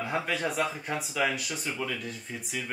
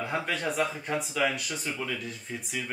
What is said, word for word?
Anhand welcher Sache kannst du deinen Schlüsselbund identifizieren?